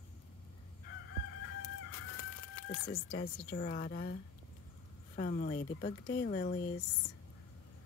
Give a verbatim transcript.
This is Desiderata from Ladybug Daylilies.